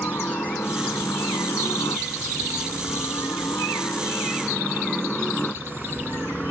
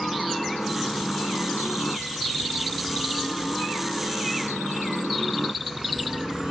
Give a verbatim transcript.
(no speech)